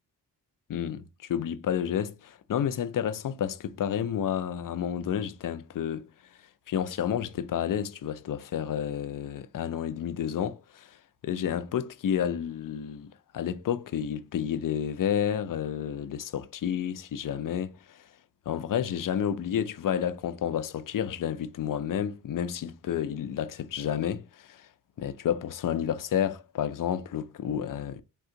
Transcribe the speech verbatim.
Hmm, tu oublies pas le geste. Non, mais c'est intéressant parce que pareil, moi, à un moment donné, j'étais un peu... Financièrement, j'étais pas à l'aise, tu vois, ça doit faire euh, un an et demi, deux ans. Et j'ai un pote qui, à l- à l'époque, il payait les verres, euh, les sorties, si jamais. En vrai, j'ai jamais oublié, tu vois, et là, quand on va sortir, je l'invite moi-même, même s'il peut, il l'accepte jamais. Mais tu vois, pour son anniversaire, par exemple, ou, ou un-